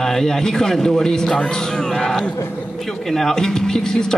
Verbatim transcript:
Uh, yeah, he couldn't do it. He starts uh, puking out. He, he, he starts